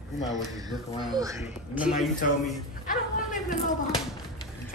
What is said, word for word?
You might want to look around and see. Remember how you told me? I don't want to live in a mobile home.